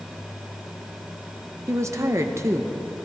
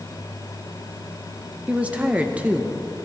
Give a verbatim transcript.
He was tired, too.